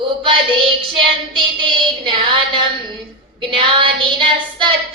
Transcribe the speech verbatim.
उपदेक्ष्यन्ति ते ज्ञानं ज्ञानिनस्तत्